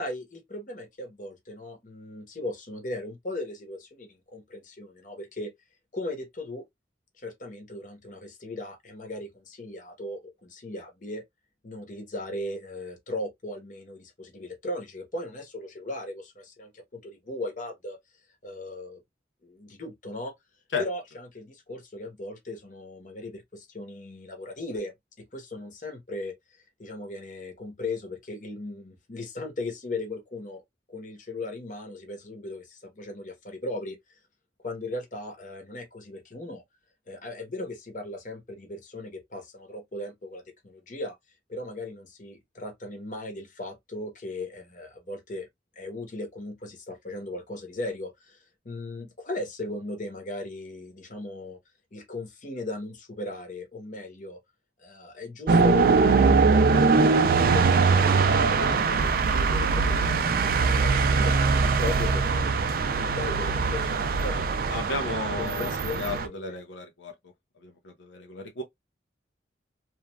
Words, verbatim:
Sai, il problema è che a volte, no, mhmm, si possono creare un po' delle situazioni di incomprensione, no, perché come hai detto tu, certamente durante una festività è magari consigliato o consigliabile non utilizzare, ehm, troppo almeno i dispositivi elettronici, che poi non è solo cellulare, possono essere anche appunto T V, iPad, uhm, di tutto, no, però c'è Certo. anche il discorso che a volte sono magari per questioni lavorative e questo non sempre, diciamo, viene compreso perché il mhmm, l'istante che si vede qualcuno con il cellulare in mano si pensa subito che si sta facendo gli affari propri, quando in realtà, ehm, non è così perché uno ehm, è è vero che si parla sempre di persone che passano troppo tempo con la tecnologia, però magari non si tratta nemmai del fatto che, ehm, a volte è utile o comunque si sta facendo qualcosa di serio. Mhmm, qual è secondo te magari, diciamo, il confine da non superare? O meglio, ehm, è giusto proprio per utilizzare delle disposizioni Abbiamo comprensive creato delle regole a riguardo. Abbiamo creato delle regole a rigu